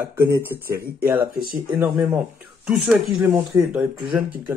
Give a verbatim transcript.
à connaître cette série et à l'apprécier énormément. Tous ceux à qui je l'ai montré dans les plus jeunes qui me connaissent,